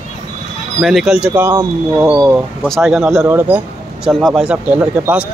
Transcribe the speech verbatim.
मैं निकल चुका हूँ गोसाईगंज वाले रोड पे, चलना भाई साहब टेलर के पास।